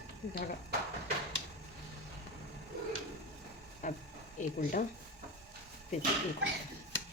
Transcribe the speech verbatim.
इलागा अब एक उल्टा फिर एक उल्टा।